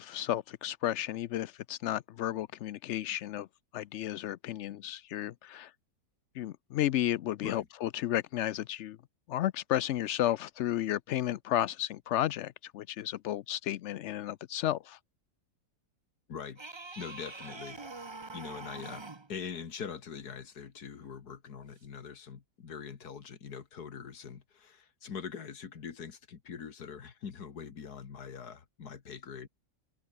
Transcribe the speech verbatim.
self-expression, even if it's not verbal communication of ideas or opinions. You're you maybe it would be Right. helpful to recognize that you are expressing yourself through your payment processing project, which is a bold statement in and of itself. Right. No, definitely. You know, and I uh and, and shout out to the guys there too who are working on it. You know, there's some very intelligent, you know, coders and some other guys who can do things with computers that are, you know, way beyond my uh my pay grade.